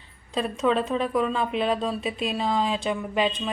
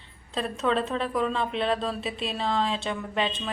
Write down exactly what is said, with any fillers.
तर थोडं थोडं करून आपल्याला दोन ते तीन ह्याच्या बॅचमध्ये